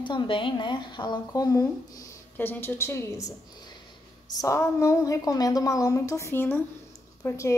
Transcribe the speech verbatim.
também, né, a lã comum que a gente utiliza. Só não recomendo uma lã muito fina, porque